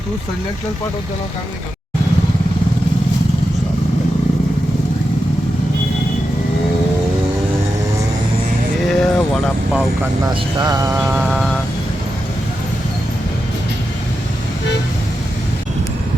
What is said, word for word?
तू संध्याकाळच पाठवतो ना काम नाही. वडापाव का नाश्ता.